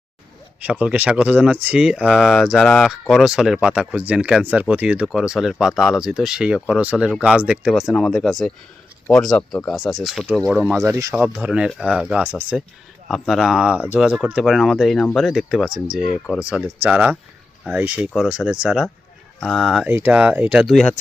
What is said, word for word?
সকলকে স্বাগত জানাচ্ছি। যারা করসলের পাতা খুঁজছেন, ক্যান্সার প্রতিরোধক করসলের পাতা আলোচিত, সেই করসলের গাছ দেখতে পাচ্ছেন আমাদের কাছে পর্যাপ্ত গাছ আছে, ছোট বড় মাঝারি সব ধরনের গাছ আছে। আপনারা যোগাযোগ করতে পারেন আমাদের এই নাম্বারে। দেখতে পাচ্ছেন যে করসলের চারা, এই সেই করসলের চারা, এইটা এইটা দুই হাত